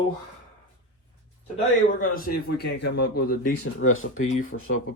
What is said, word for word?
Today we're going to see if we can come up with a decent recipe for sopa